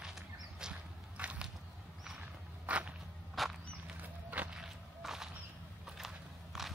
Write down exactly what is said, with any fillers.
(no speech)